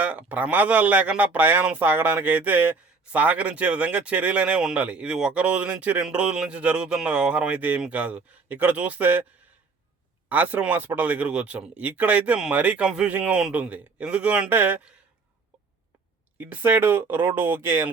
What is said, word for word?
ప్రమాదాలు లేకుండా ప్రయాణం సాగడానికైతే సహకరించే విధంగా చర్యలు అనేవి ఉండాలి. ఇది ఒక రోజు నుంచి రెండు రోజుల నుంచి జరుగుతున్న వ్యవహారం అయితే ఏమి కాదు. ఇక్కడ చూస్తే ఆశ్రమ హాస్పిటల్ దగ్గరకు వచ్చాం. ఇక్కడైతే మరీ కన్ఫ్యూజింగ్గా ఉంటుంది. ఎందుకు అంటే ఇటు సైడ్ రోడ్డు ఓకే